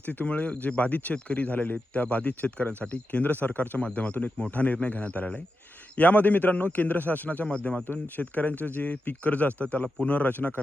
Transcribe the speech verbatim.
परिस्थितीमुळे जे बाधित शेतकरी झालेले आहेत त्या बाधित शेतकऱ्यांसाठी केंद्र सरकारच्या माध्यमातून एक मोठा निर्णय घेण्यात आलेला आहे। यामध्ये मित्रांनो केंद्र शासनाच्या माध्यमातून शेतकऱ्यांचे जे पीक कर्ज असतं त्याला पुनर्रचना